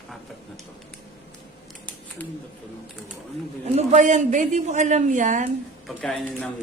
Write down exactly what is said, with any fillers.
Apat na to. Saan ba ito? Ano ba yan? Ano ba yan? Hindi mo alam yan. Pagkain ng